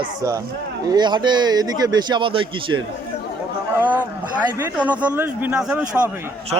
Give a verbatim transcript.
আচ্ছা, এই হাটে এদিকে বেশি আবাদ হয় কিসের? হাইব্রিড উনচল্লিশ বিনা সবই সব